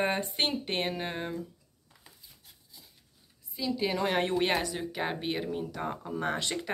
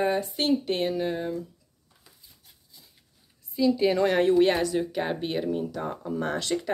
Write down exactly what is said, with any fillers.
Szintén, szintén olyan jó jelzőkkel bír, mint a, a másik.